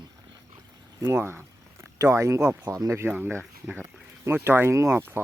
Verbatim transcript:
งัวจอยงัวผอมในพี่น้องเด้อนะครับงัวจอยงัวผอม